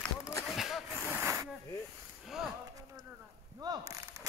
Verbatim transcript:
No, no, no, no, no, no, no, no, no.